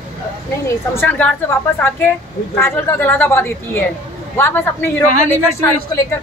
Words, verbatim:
नहीं नहीं शमशान घाट से वापस आके काजोल का गला दबा देती है, वापस अपने हीरो को लेकर, शाहरुख को लेकर